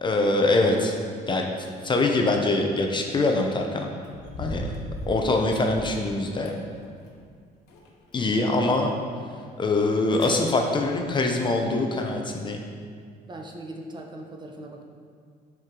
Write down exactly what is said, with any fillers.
Ee, evet. Yani tabii ki bence yakışıklı bir adam Tarkan. Hani ortalamayı falan düşündüğümüzde iyi ama e, asıl faktörün karizma olduğu kanaatindeyim. Ben şimdi gidip Tarkan'ın fotoğrafına bakayım.